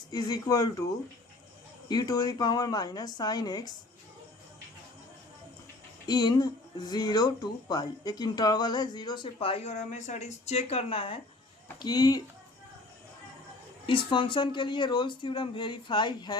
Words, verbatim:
is equal to e to the power minus sin x in zero two पाई। एक interval है zero से पाई और हमें सर इस चेक करना है कि इस फंक्शन के लिए रोल्स थ्योरम वेरीफाई है